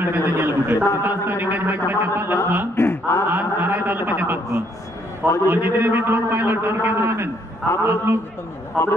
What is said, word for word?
और जितने भी ड्रोन पायलट और कैमरामैन आप लोग